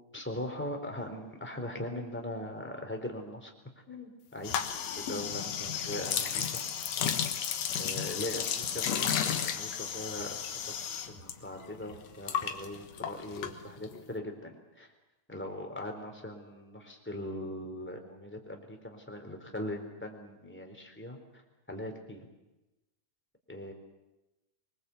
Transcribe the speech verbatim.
بصراحة أهم- أحد أحلامي إن أنا أهاجر من مصر، أعيش في دولة مثلا زي أمريكا. آه، ليه أمريكا بقى؟ لأن أمريكا فيها الثقافات المتعددة وفيها حرية رأي وفيها حاجات كتيرة جدا. لو قعدنا مثلا نحصي مميزات أمريكا مثلا اللي تخلي الإنسان يعيش فيها، هنلاقي كتير. آه،